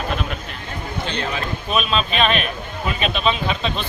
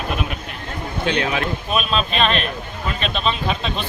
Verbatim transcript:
कदम रखते हैं। चलिए, हमारी कोल माफिया है, उनके दबंग घर तक घुस